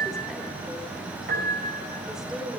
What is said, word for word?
It's still